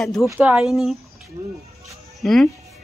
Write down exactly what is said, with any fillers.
धूप तो आई नहीं। हम्म